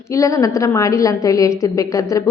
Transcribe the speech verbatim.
ಇಲ್ಲ ನನ್ನ ಹತ್ರ ಮಾಡಿಲ್ಲ ಅಂತೇಳಿ ಹೇಳ್ತಿರ್ಬೇಕಾದ್ರೆ